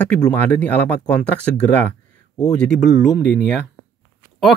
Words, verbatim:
tapi belum ada nih alamat kontrak segera. Oh, jadi belum deh ini ya.